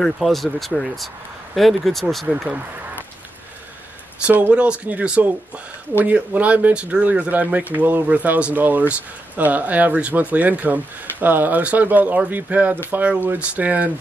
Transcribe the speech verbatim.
very positive experience and a good source of income. So what else can you do? So when you when I mentioned earlier that I'm making well over a thousand dollars uh, average monthly income, uh, I was talking about the R V pad, the firewood stand,